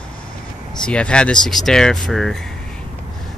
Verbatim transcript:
See, I've had this Xterra for